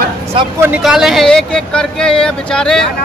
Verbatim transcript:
सबको निकाले हैं एक एक करके, ये बेचारे